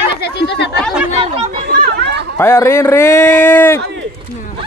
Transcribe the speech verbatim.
Necesito zapatos nuevos. Vaya, Rin, Rin.